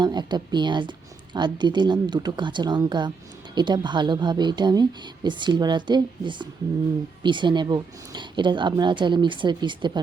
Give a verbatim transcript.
একটা পেঁয়াজ আর দিয়ে দিলাম দুটো কাঁচা লঙ্কা। এটা ভালোভাবে এটা আমি সিলভারাতে পিষে নেব। এটা আপনারা চাইলে মিক্সারে পিষতে পারেন।